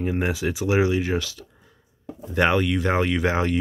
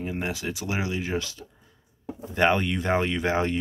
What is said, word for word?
in this. It's literally just value, value, value.